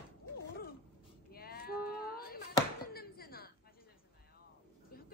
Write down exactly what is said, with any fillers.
오, 얼음. 야.